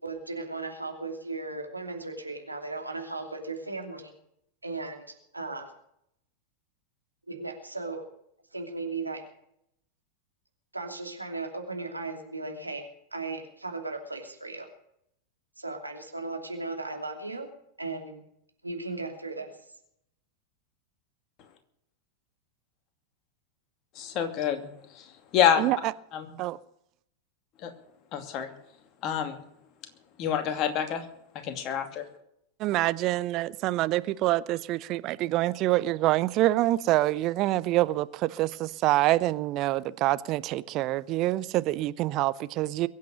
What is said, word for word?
was, didn't want to help with your women's retreat. Now they don't want to help with your family. And um, yeah, so I think maybe that God's just trying to open your eyes and be like, hey, I have a better place for you. So I just want to let you know that I love you and you can get through this. So good. Yeah. yeah. Um, oh. Uh, oh, sorry. Um, you want to go ahead, Becca? I can share after. Imagine that some other people at this retreat might be going through what you're going through. And so you're going to be able to put this aside and know that God's going to take care of you so that you can help, because you